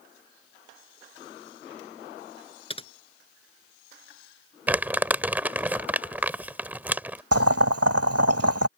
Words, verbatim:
(no speech)